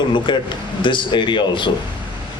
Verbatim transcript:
Look at this area also.